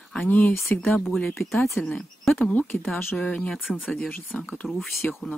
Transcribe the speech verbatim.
они всегда более питательны. В этом луке даже ниацин содержится, который у всех у нас